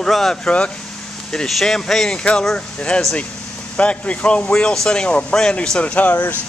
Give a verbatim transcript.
Drive truck. It is champagne in color. It has the factory chrome wheel sitting on a brand new set of tires.